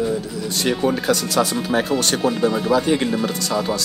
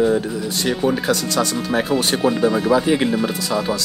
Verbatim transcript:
ሴኮንድ ከ ስልሳ ስምንት ማይክሮ ሴኮንድ በመግባት የግል ምርጥ ሰዓቷን